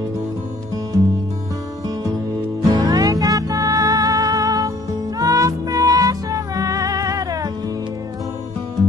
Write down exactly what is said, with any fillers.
(no speech)